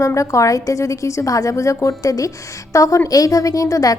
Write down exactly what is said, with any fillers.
আমরা কড়াইতে যদি কিছু ভাজা ভুজা করতে দিই তখন এইভাবে কিন্তু